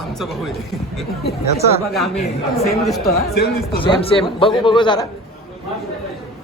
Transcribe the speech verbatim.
आमचा भाऊ आहे याचा. बघा आम्ही सेम दिसतो ना. सेम दिसतो. सेम सेम बघू बघू जरा.